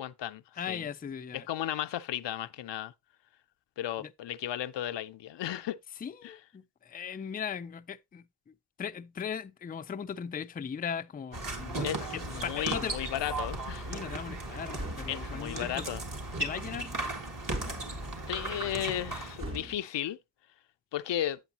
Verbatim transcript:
Wonton. Ah, sí. ya, sí, sí, ya. Es como una masa frita, más que nada. Pero Ya. el equivalente de la India. Sí, eh, mira, eh, tre- tre- como cero punto treinta y ocho libras, como... Es, es pa- muy, no te- muy barato. Sí, no te va a molestar. pero Es con muy esto barato. ¿Te va a llenar? Es difícil. Porque